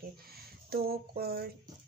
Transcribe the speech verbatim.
तो